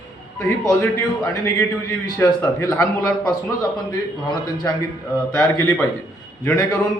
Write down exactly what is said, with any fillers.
तर ही पॉझिटिव्ह आणि निगेटिव्ह जे विषय असतात हे लहान मुलांपासूनच आपण ते भावना त्यांच्या अंगी तयार केली पाहिजे, जेणेकरून